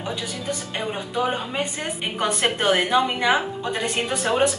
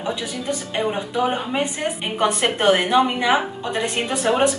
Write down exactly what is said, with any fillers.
ochocientos euros todos los meses en concepto de nómina o trescientos euros